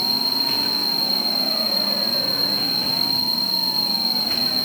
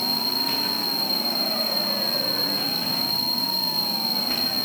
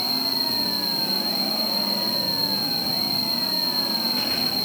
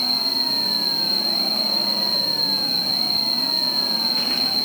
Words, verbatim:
(no speech)